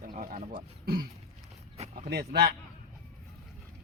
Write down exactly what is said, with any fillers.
จังเอาอ่านบ่เอาคะแนนชนะ